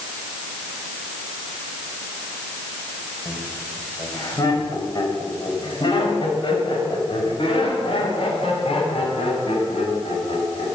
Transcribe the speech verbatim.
(no speech)